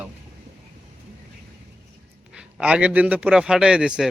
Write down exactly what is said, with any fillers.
আগের দিন তো পুরো ফাটাই দিছে।